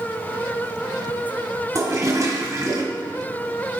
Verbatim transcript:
(no speech)